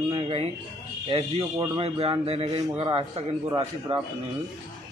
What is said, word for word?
ने कहीं SDO court में बयान देने गई, मगर आज तक इनको राशि प्राप्त नहीं हुई।